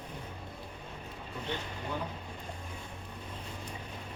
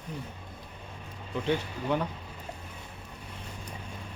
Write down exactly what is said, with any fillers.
Rotate, Ivana.